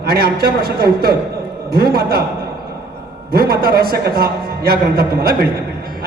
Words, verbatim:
आणि आमच्या प्रश्नाचं उत्तर भूमाता भूमाता रहस्य कथा या ग्रंथात तुम्हाला मिळते.